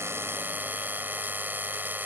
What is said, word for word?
(no speech)